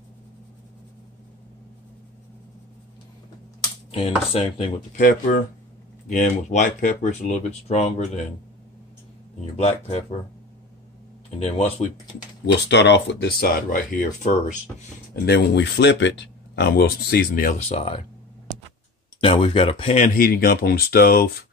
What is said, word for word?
And the same thing with the pepper. Again, with white pepper, it's a little bit stronger than, than your black pepper. And then once we, we'll start off with this side right here first. And then when we flip it, um, we'll season the other side. Now we've got a pan heating up on the stove.